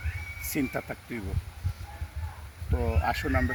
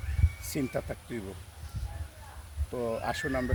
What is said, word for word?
চিন্তা থাকতে হইব। তো আসুন আমরা